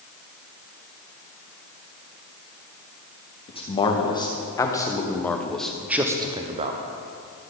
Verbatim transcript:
It's marvelous, absolutely marvelous just to think about.